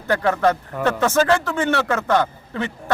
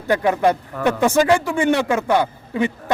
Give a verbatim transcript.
करतात, तर तसं काही तुम्ही न करता तुम्ही